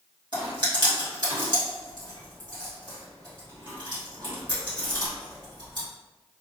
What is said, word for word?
(no speech)